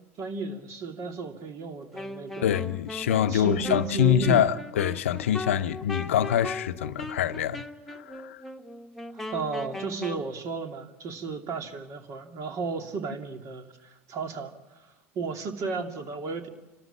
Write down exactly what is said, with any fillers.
专业人士，但是我可以用我的那对，个希望就想听一下，对，想听一下你你刚开始是怎么开始练的？哦，就是我说了嘛，就是大学那会儿，然后四百米的操场，我是这样子的，我有点